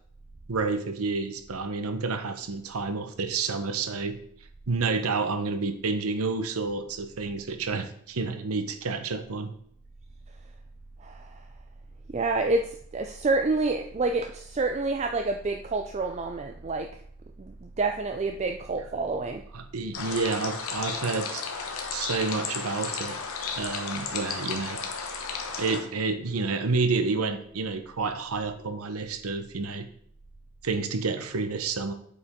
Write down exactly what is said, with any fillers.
rave reviews, but I mean, I'm going to have some time off this summer, so no doubt I'm going to be binging all sorts of things which I, you know, need to catch up on. Yeah, it's certainly, like, it certainly had, like, a big cultural moment, like, definitely a big cult following. Yeah, I've, I've heard so much about it, um, where, you know, it, it, you know, immediately went, you know, quite high up on my list of, you know, things to get through this summer.